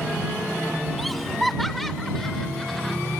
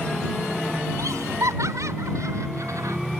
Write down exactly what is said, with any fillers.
(no speech)